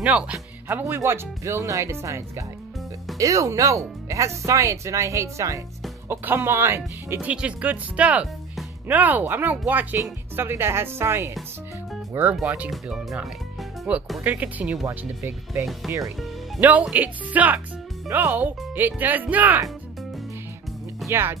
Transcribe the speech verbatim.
No, how about we watch Bill Nye the Science Guy? Ew, no! It has science and I hate science. Oh, come on! It teaches good stuff! No, I'm not watching something that has science. We're watching Bill Nye. Look, we're gonna continue watching The Big Bang Theory. No, it sucks! No, it does not! Yeah,